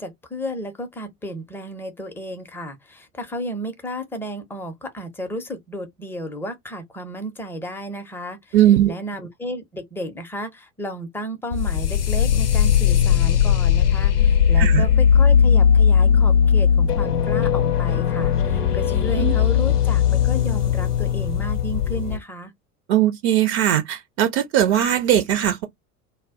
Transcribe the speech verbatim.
จากเพื่อนแล้วก็การเปลี่ยนแปลงในตัวเองค่ะถ้าเขายังไม่กล้าแสดงออกก็อาจจะรู้สึกโดดเดี่ยวหรือว่าขาดความมั่นใจได้นะคะอืมแนะนำให้เด็กๆนะคะลองตั้งเป้าหมายเล็กๆในการสื่อสารก่อนนะคะแล้วก็ค่อยๆขยับขยายขอบเขตของความกล้าออกไปค่ะก็จะช่วยให้เขารู้จักแล้วก็ยอมรับตัวเองมากยิ่งขึ้นนะคะ โอเคค่ะแล้วถ้าเกิดว่าเด็กอะค่ะเขา